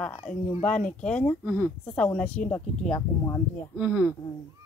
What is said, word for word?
nyumbani Kenya. Mm-hmm. Sasa unashindwa kitu ya kumwambia. Mm-hmm. Mm.